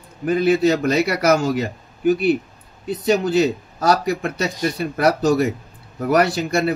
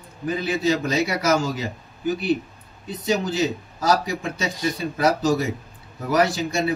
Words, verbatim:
मेरे लिए तो यह भलाई का काम हो गया, क्योंकि इससे मुझे आपके प्रत्यक्ष दर्शन प्राप्त हो गए। भगवान शंकर ने